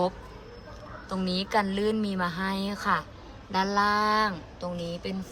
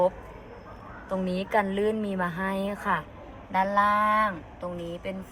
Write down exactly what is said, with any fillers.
ตรงนี้กันลื่นมีมาให้ค่ะด้านล่างตรงนี้เป็นโฟ